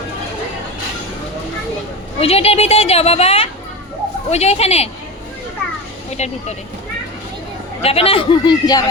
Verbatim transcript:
ওই যে ওইটার ভিতরে যাও বাবা, ওই যে ওইখানে ওইটার ভিতরে যাবে না যাবে।